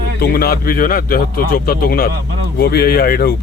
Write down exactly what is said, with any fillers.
तुंगनाथ भी जो है ना, तो चोपता तुंगनाथ, वो भी यही हाइट है।